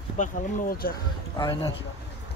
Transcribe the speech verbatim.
Bakalım ne olacak. Aynen.